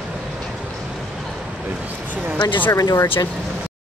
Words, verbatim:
Undetermined origin.